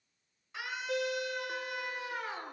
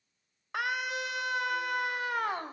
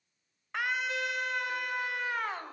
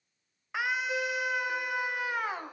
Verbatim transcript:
(no speech)